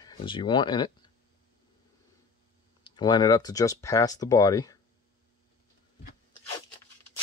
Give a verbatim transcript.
as you want in it. Line it up to just past the body.